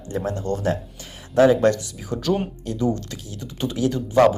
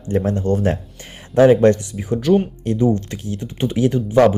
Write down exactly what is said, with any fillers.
для мене головне. Далі, як бачите, собі ходжу, іду в такі, тут, тут є тут два